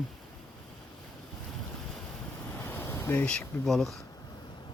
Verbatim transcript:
Değişik bir balık.